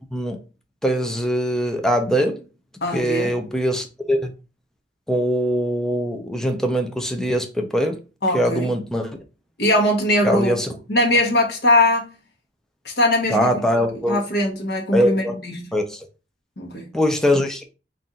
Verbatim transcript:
Um, tens eh, a AD, que A é D. o P S D com, o- juntamente com o C D S P P, que é Ok. a do Montenegro, E ao que é a Montenegro aliança. na mesma que está, que está na mesma Tá, tá, à frente, não é? Com o é, primeiro-ministro. é, é. Ok. Depois tens os,